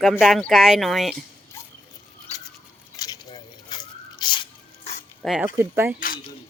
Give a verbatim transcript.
กำลังกายหน่อยไปเอาขึ้นไป